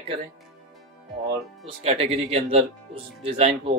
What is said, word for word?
करें और उस कैटेगरी के अंदर उस डिज़ाइन को